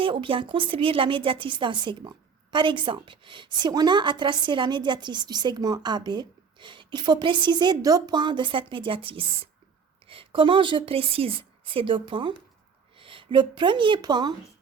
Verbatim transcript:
ou bien construire la médiatrice d'un segment. Par exemple, si on a à tracer la médiatrice du segment A B, il faut préciser deux points de cette médiatrice. Comment je précise ces deux points? Le premier point